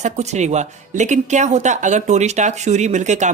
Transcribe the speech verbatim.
ऐसा कुछ नहीं हुआ। लेकिन क्या होता अगर टोनी स्टार्क, शूरी मिलकर काम